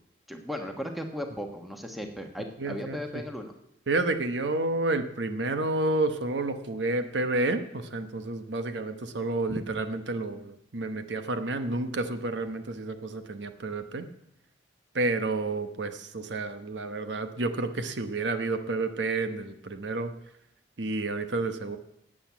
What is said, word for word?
Yo- bueno, recuerdo que jugué poco, no sé si hay, P- hay- había Fíjate, PvP en el sí. uno. Fíjate que yo el primero solo lo jugué PvE, o sea, entonces básicamente solo literalmente lo me metí a farmear, nunca supe realmente si esa cosa tenía PvP, pero pues, o sea, la verdad yo creo que si hubiera habido PvP en el primero y ahorita de seguro.